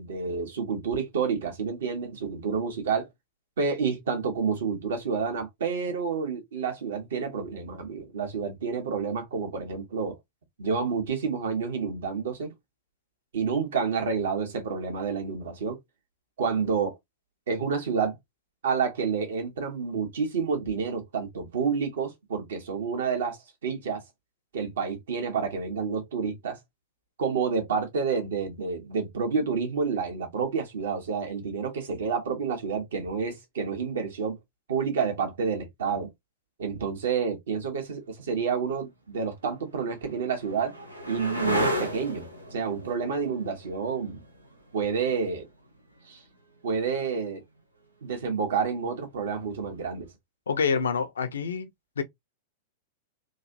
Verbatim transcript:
de su cultura histórica, ¿sí me entienden? Su cultura musical, y tanto como su cultura ciudadana, pero la ciudad tiene problemas, amigos. La ciudad tiene problemas como, por ejemplo, llevan muchísimos años inundándose y nunca han arreglado ese problema de la inundación, cuando es una ciudad a la que le entran muchísimos dineros, tanto públicos, porque son una de las fichas que el país tiene para que vengan los turistas, como de parte de, de, de, del propio turismo en la, en la propia ciudad. O sea, el dinero que se queda propio en la ciudad, que no es, que no es inversión pública de parte del Estado. Entonces, pienso que ese, ese sería uno de los tantos problemas que tiene la ciudad, y no es pequeño. O sea, un problema de inundación puede, puede desembocar en otros problemas mucho más grandes. Ok, hermano, aquí de,